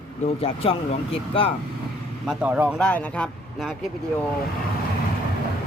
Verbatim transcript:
ดูจากช่องหลวงกิจก็มาต่อรองได้นะครับนะคลิปวิดีโอ